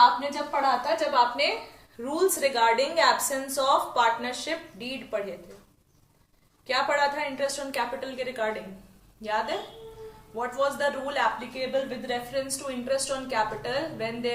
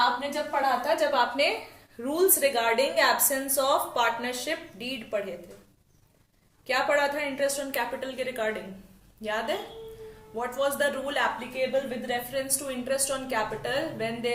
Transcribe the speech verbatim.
आपने जब पढ़ा था, जब आपने rules regarding absence of partnership deed पढ़े थे, क्या पढ़ा था इंटरेस्ट ऑन कैपिटल के रिगार्डिंग, याद है? What was the rule applicable with reference to interest on capital when there